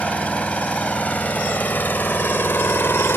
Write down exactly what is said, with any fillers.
(no speech)